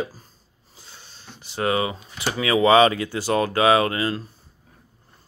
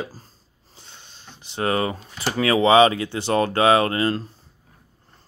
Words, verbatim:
So, it took me a while to get this all dialed in.